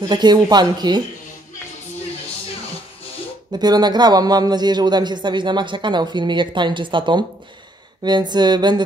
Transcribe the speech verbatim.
do takiej łupanki. Dopiero nagrałam, mam nadzieję, że uda mi się wstawić na Maxia kanał filmik, jak tańczy z tatą. Więc będę